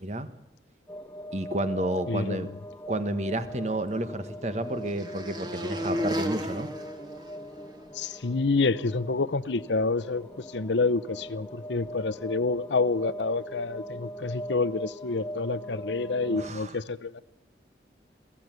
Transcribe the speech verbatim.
Mirá. Y cuando, cuando, Sí. cuando emigraste no, no lo ejerciste allá porque, porque, porque tenías que adaptarte mucho, ¿no? Sí, aquí es un poco complicado esa cuestión de la educación porque para ser abo- abogado acá tengo casi que volver a estudiar toda la carrera y tengo que hacerlo